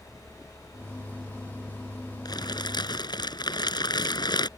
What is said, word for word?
(no speech)